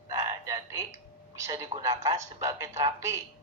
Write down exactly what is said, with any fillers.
Nah, jadi bisa digunakan sebagai terapi